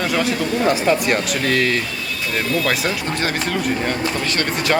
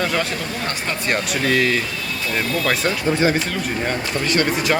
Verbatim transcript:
Że właśnie to główna stacja, czyli Mumbai Central, to będzie najwięcej ludzi, nie? To będzie się najwięcej działo.